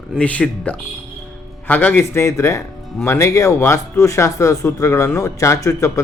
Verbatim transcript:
ನಿಷಿದ್ಧ. ಹಾಗಾಗಿ ಸ್ನೇಹಿತರೆ, ಮನೆಗೆ ವಾಸ್ತುಶಾಸ್ತ್ರದ ಸೂತ್ರಗಳನ್ನು ಚಾಚು ತಪ್ಪದೆ